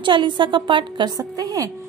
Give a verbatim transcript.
चालीसा का पाठ कर सकते हैं।